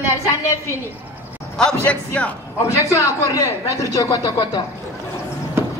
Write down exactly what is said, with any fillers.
J'en ai fini. Objection. Objection accordée, maître Tchekota Kota.